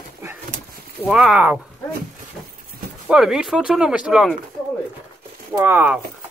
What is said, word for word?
Wow. What a beautiful tunnel, Mister Blanc. Wow.